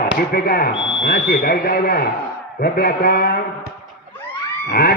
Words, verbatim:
dipegang masih dari Jawa ke belakang.